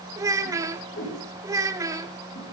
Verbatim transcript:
Mama, mama.